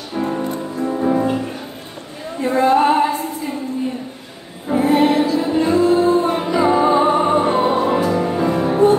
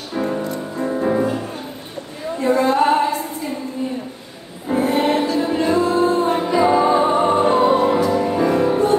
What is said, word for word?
Your eyes are me in the blue and gold. Will